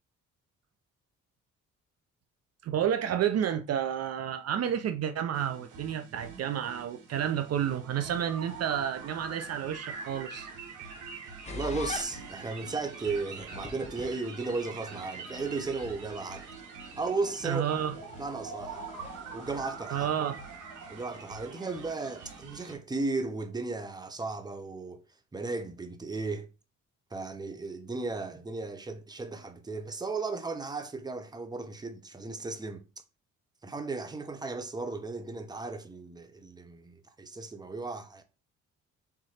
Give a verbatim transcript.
بقول لك يا حبيبنا، انت عامل ايه في الجامعة والدنيا بتاع الجامعة والكلام ده كله؟ انا سامع ان انت الجامعة دايسة على وشك خالص. والله بص، احنا من ساعه ما عندنا ابتدائي والدنيا بايظه خالص معانا في اعدادي وثانوي وجامعه حتى. اه بص، ثانوي اه. بمعنى اصح، والجامعه اكتر حاجه. اه. الجامعه اكتر حاجه، انت فاهم بقى، المذاكره كتير والدنيا صعبه ومناهج بنت ايه. فيعني الدنيا الدنيا شد شد حبتين، بس هو والله بنحاول نعافر كده ونحاول برضه نشد، مش عايزين نستسلم. بنحاول ن- عشان نكون حاجه، بس برضه لان الدنيا انت عارف، اللي اللي هيستسلم او يقع